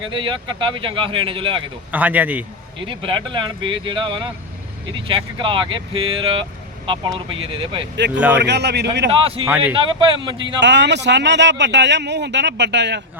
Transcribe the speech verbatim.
ਕਹਿੰਦੇ ਯਾਰ ਕੱਟਾ ਵੀ ਚੰਗਾ ਹਰਿਆਣੇ ਚੋਂ ਲਿਆ ਕੇ ਦੋ। ਹਾਂਜੀ ਹਾਂਜੀ ਇਹਦੀ ਬ੍ਰੈਡ ਲੈਣ ਬੇਸ ਜਿਹੜਾ ਵਾ ਨਾ ਇਹਦੀ ਚੈੱਕ ਕਰਾ ਕੇ ਫੇਰ ਆਪਾਂ ਨੂੰ ਰੁਪਈਏ ਦੇ ਦੇ ਭਾਈ। ਇੱਕ ਹੋਰ ਗੱਲ ਆ ਵੀਰੂ ਵੀਰ, ਹਾਂਜੀ ਨਾ ਭਾਈ ਮੰਜੀ ਨਾ ਆਮ ਸਾਨਾ ਦਾ ਵੱਡਾ ਜਿਹਾ ਮੂੰਹ ਹੁੰਦਾ ਨਾ, ਵੱਡਾ ਜਿਹਾ